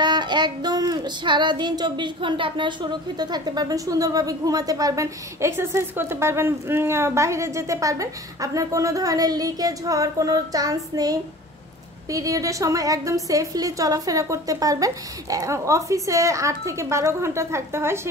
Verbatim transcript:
একদম সারা দিন চব্বিশ ঘন্টা আপনারা সুরক্ষিত থাকতে পারবেন, সুন্দরভাবে ঘুমাতে পারবেন, এক্সারসাইজ করতে পারবেন, বাইরে যেতে পারবেন। আপনার কোনো ধরনের লিকেজ হওয়ার কোনো চান্স নেই। পিরিয়ডের সময় একদম সেফলি চলাফেরা করতে পারবেন। অফিসে আট থেকে বারো ঘন্টা থাকতে হয়।